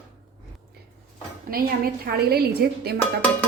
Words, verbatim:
અને અહીંયા મેં થાળી લઈ લીધી, તેમાં આપણે